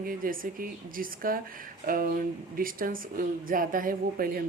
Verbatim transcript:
जैसे कि जिसका डिस्टेंस ज़्यादा है वो पहले हम